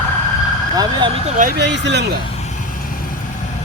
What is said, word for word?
আমি তো ভয় পেয়ে গেছিলাম গা।